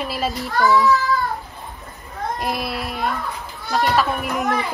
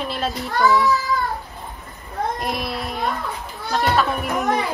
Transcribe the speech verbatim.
nila dito, eh, nakita kong niluluto